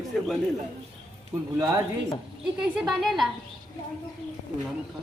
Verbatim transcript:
कैसे बनेला कुल भुला जी ई कैसे बनेला